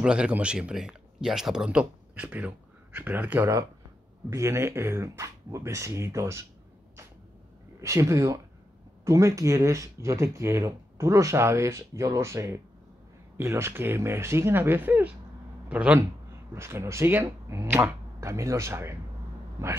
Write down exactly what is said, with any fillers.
Un placer como siempre. Ya hasta pronto. Espero. Esperar que ahora viene el... Besitos. Siempre digo, tú me quieres, yo te quiero. Tú lo sabes, yo lo sé. Y los que me siguen a veces, perdón, los que nos siguen, ¡mua!, también lo saben.